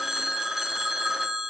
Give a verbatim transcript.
(no speech)